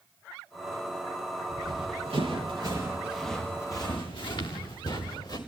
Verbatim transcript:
(no speech)